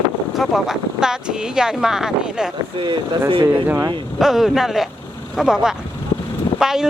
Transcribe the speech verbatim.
เขาบอกว่าตาฉียายมานี่แหละตาเซตาเซใช่ไหมเออนั่นแหละเขาบอกว่าไป